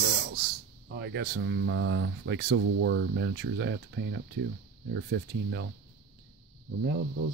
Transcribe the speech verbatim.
What else? Oh, I got some uh, like Civil War miniatures I have to paint up too. They're fifteen mil. Well, now those